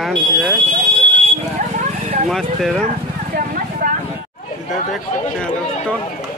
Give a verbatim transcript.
मस्त एकदम। इधर देख सकते हैं दोस्तों